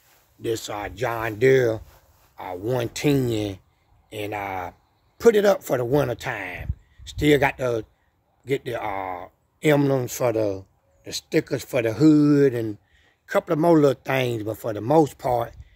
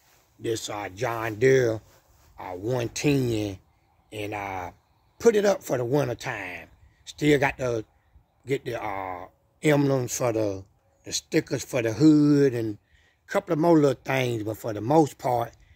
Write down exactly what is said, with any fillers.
this uh, John Deere uh, one ten and uh, put it up for the winter time. Still got to get the uh, emblems for the, the stickers for the hood and a couple of more little things, but for the most part,